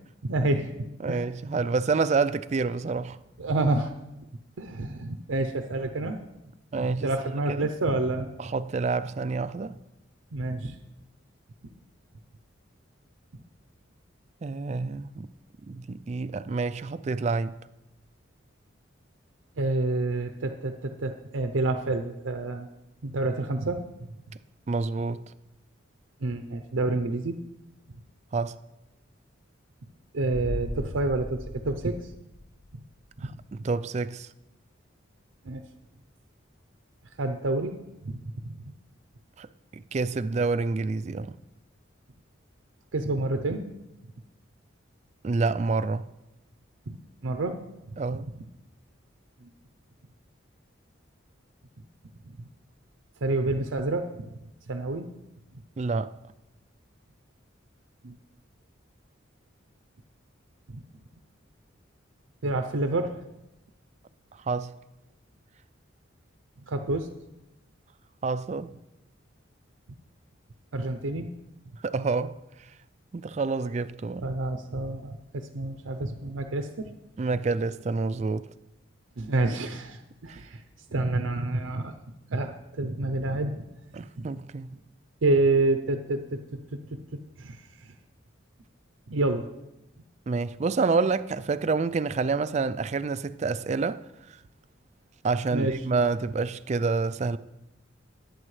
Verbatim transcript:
ايوه. ماشي حلو، بس انا سألت كتير بصراحة. آه. ماشي اسالك انا. ماشي تلعب في استنى دماغك كده، لسه ولا؟ احط لاعب ثانية واحدة. ماشي. آه، دقيقة. ماشي حطيت لعيب. آه، ت- ت- ت- ت- آه، بيلعب في ال- آه، الدوريات الخمسة. مظبوط. مم، ماشي دوري إنجليزي. حصل. آه، توب فايف ولا توب ستة؟ توب ستة. توب ستة. ماشي. خد دوري. كسب دوري انجليزي اه. كسبه مرتين. لا مرة. مرة. اه. فريقه بيلبس أزرق سماوي. لا. بيلعب في الليفر. حصل. خط وسط. حصل. أرجنتيني. اه. انت خلاص جبته بقى. خلاص آه، اسمه مش عارف اسمه ماكريستر. ماكاليستر مظبوط. ماشي. استنى أنا أحط في دماغي لاعب. اوكي. إيه، ت- ت- ت- ت- ت- ت- ت- يلا. ماشي بص انا اقول لك فكرة، ممكن نخليها مثلا اخرنا ست اسئلة عشان ايه ماشي. ما تبقاش كده سهل.